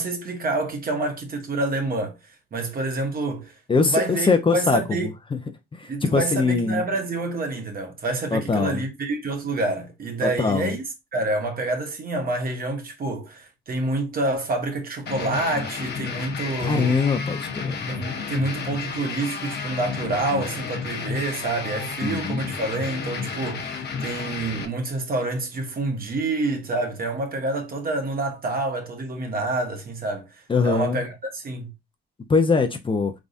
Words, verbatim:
sei explicar o que que é uma arquitetura alemã, mas, por exemplo, Eu tu sei, vai eu sei ver o e que tu eu vai saco. saber, e tu Tipo vai saber que não é assim, Brasil aquilo ali, entendeu? Tu vai saber que aquilo ali total, veio de outro lugar. E daí é total. isso, cara, é uma pegada assim, é uma região que, tipo, tem muita fábrica de chocolate, tem muito, Caramba, pode crer. tem, tem muito ponto turístico, tipo, natural, assim, pra tu ir ver, sabe? É frio, como eu te Uhum. falei, então, tipo, tem muitos restaurantes de fondue, sabe? Tem uma pegada toda no Natal, é toda iluminada, assim, sabe? Então é uma Aham. pegada assim. Pois é, tipo.